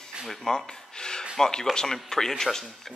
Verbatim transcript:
with Mark. Mark, you've got something pretty interesting